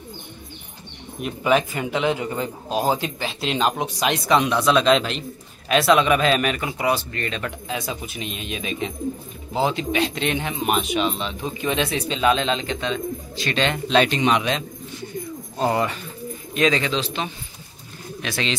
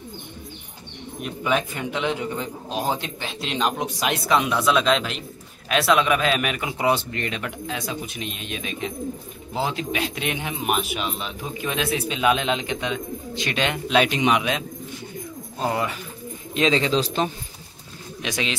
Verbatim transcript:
ये ब्लैक फेंटल है जो कि भाई बहुत ही बेहतरीन, आप लोग साइज़ का अंदाज़ा लगाए भाई, ऐसा लग रहा है भाई अमेरिकन क्रॉस ब्रीड है, बट ऐसा कुछ नहीं है। ये देखें बहुत ही बेहतरीन है माशाल्लाह। धूप की वजह से इस पर लाले लाले के तरह छींटे लाइटिंग मार रहे हैं। और ये देखें दोस्तों, जैसे कि